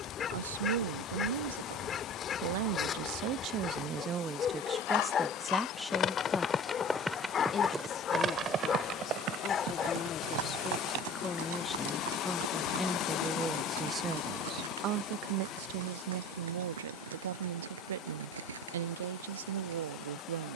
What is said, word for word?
How smooth and easy. The language is so chosen as always to express the exact shade of color. The edges, the also denies the descriptive coronation of Arthur ample rewards and service. Arthur commits to his nephew Mordred the government of Britain and engages in a war with Rome.